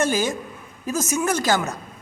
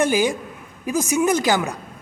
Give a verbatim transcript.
ಅಲ್ಲಿ ಇದು single camera.